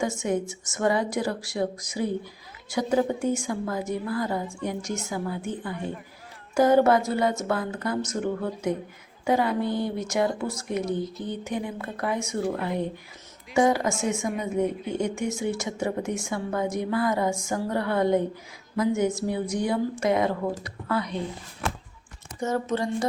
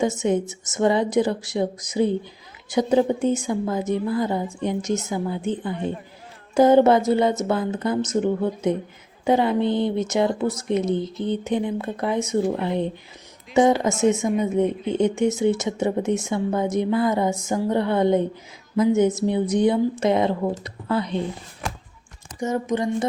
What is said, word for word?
तसेच स्वराज्य रक्षक श्री छत्रपती संभाजी महाराज यांची समाधी आहे. तर बाजूलाच बांधकाम सुरू होते. तर आम्ही विचारपूस केली की इथे नेमकं काय सुरू आहे. तर असे समजले की येथे श्री छत्रपती संभाजी महाराज संग्रहालय म्हणजेच म्युझियम तयार होत आहे. तर पुरंदर